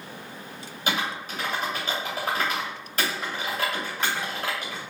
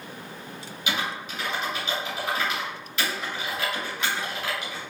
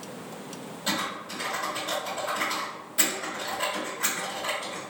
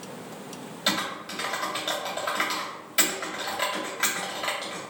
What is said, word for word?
(no speech)